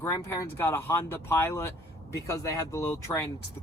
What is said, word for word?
grandparents got a Honda Pilot because they had the little train. It's the